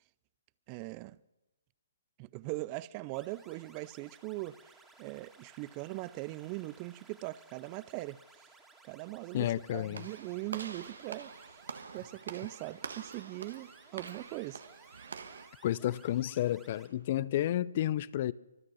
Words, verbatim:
É, eu acho que a moda hoje vai ser, tipo, é, explicando matéria em um minuto no TikTok, cada matéria. Cada moda vai É, ser cara. um, um minuto pra, pra essa criançada conseguir alguma coisa. A coisa tá ficando séria, cara. E tem até termos pra